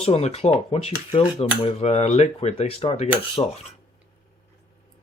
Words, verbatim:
Also on the clock, once you filled them with uh, liquid, they start to get soft.